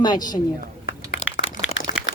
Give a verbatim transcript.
Німеччині.